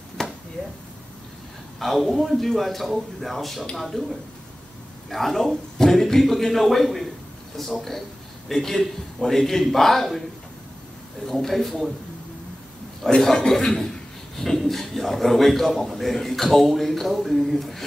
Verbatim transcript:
Yeah. I warned you, I told you, thou shalt not do it. Now I know many people getting away with it. That's okay. They get, well, they getting by with it. They're going to pay for it. Mm-hmm. Oh, y'all better wake up. I'm going to let it get colder and colder in here.